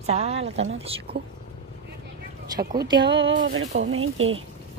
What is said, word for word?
Xa là tao nói chả cú chả cú theo với cô mấy gì